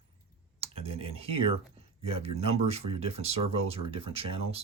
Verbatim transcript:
And then in here, you have your numbers for your different servos or different channels.